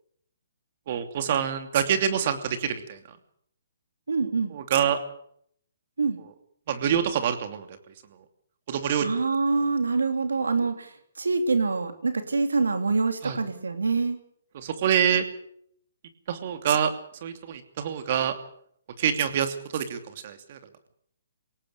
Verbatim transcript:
こう、お子さんだけでも参加できるみたいなうんうん。方が、うん。こう、ま、無料とかもあると思うので、やっぱりその、子供料金とかだとああ、なるほど。あの、地域のなんか小さな催しとはい。かですよね。そそこで行った方がそういったとこに行った方が、こう経験を増やすことできるかもしれないですね、だから。